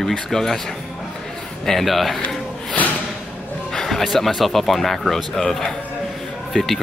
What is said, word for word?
Three weeks ago, guys, and uh, I set myself up on macros of fifty